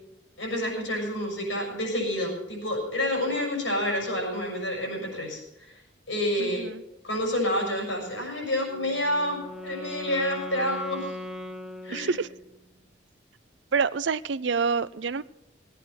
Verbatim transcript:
empecé a escuchar su música de seguido. Tipo, era lo único que escuchaba, era su álbum M P tres. Y uh-huh. cuando sonaba yo estaba así, ay Dios mío, Emilia, te amo. Pero, o sea, es que yo, yo no